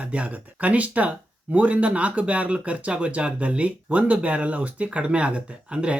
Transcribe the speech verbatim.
ಸಾಧ್ಯ ಆಗುತ್ತೆ. ಕನಿಷ್ಠ ಮೂರಿಂದ ನಾಲ್ಕು ಬ್ಯಾರಲ್ ಖರ್ಚಾಗೋ ಜಾಗದಲ್ಲಿ ಒಂದು ಬ್ಯಾರಲ್ ಔಷಧಿ ಕಡಿಮೆ ಆಗುತ್ತೆ. ಅಂದ್ರೆ